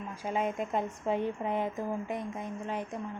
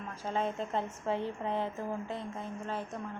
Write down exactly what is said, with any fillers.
మసాలా అయితే కలిసిపోయి ఫ్రై అవుతూ ఉంటే ఇంకా ఇందులో అయితే మనం